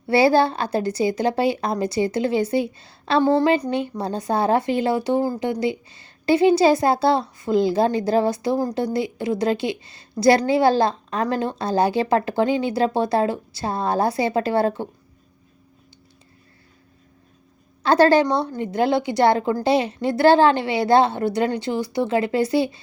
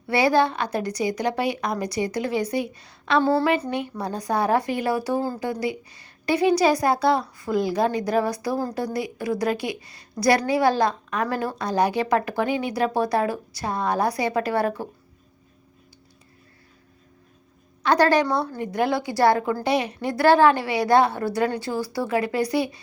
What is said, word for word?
వేద అతడి చేతులపై ఆమె చేతులు వేసి ఆ మూమెంట్ని మనసారా ఫీల్ అవుతూ ఉంటుంది. టిఫిన్ చేశాక ఫుల్గా నిద్ర వస్తూ ఉంటుంది రుద్రకి. జర్నీ వల్ల ఆమెను అలాగే పట్టుకొని నిద్రపోతాడు చాలాసేపటి వరకు. అతడేమో నిద్రలోకి జారుకుంటే నిద్ర రాని వేద రుద్రని చూస్తూ గడిపేసి